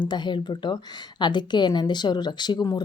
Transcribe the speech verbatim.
ಅಂತ ಹೇಳ್ಬಿಟ್ಟು ಅದಕ್ಕೆ ನಂದೀಶ್ ಅವರು ರಕ್ಷಿಗೂ ಮೂರು